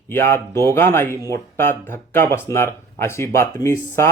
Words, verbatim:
या दोघांनाही मोठा धक्का बसणार अशी बातमी सा